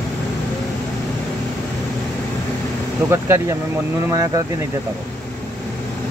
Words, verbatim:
Tukat ka diyan, may nunaman na natin nagtatako.